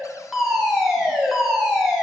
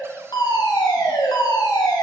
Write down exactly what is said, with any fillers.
(no speech)